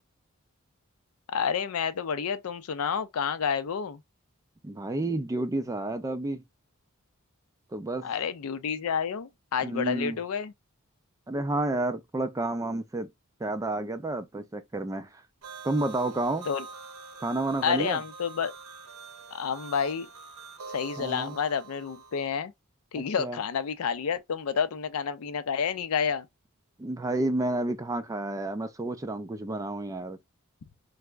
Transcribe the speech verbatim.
अरे मैं तो बढ़िया। तुम सुनाओ, कहाँ गायब हो? भाई ड्यूटी से आया था अभी। तो बस। अरे ड्यूटी से आए हो? आज बड़ा लेट हम्म। हो गए। अरे हाँ यार, थोड़ा काम वाम से ज्यादा आ गया था तो इस चक्कर में। तुम बताओ कहाँ हो? तो खाना वाना खा अरे लिया? हम तो बस, हम भाई सही हाँ। सलामत अपने रूप पे हैं। ठीक है, और अच्छा। खाना भी खा लिया। तुम बताओ, तुमने खाना पीना खाया या नहीं खाया? भाई मैंने अभी कहाँ खाया यार, मैं सोच रहा हूँ कुछ बनाऊं यार।